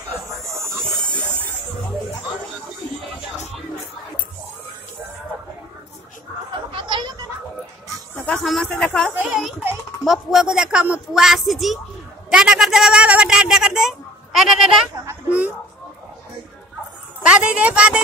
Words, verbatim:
समस्त देख मो पुआ को देख मो पुआ आसी टाटा कर दे बाबा बाबा टाटा कर दे टाटा टाटा हम्म पा दे दे पा दे